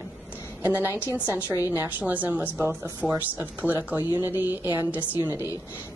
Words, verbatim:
In the nineteenth century, nationalism was both a force of political unity and disunity.